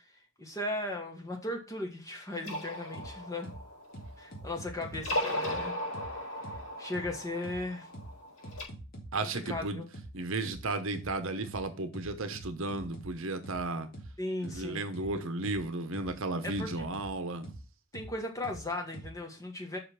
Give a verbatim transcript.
Isso é uma tortura que a gente faz internamente, sabe? A nossa cabeça é... chega a ser... Acha que pode, em vez de estar deitado ali, fala, pô, podia estar estudando, podia estar sim, lendo sim. outro livro, vendo aquela é videoaula. Tem coisa atrasada, entendeu? Se não tiver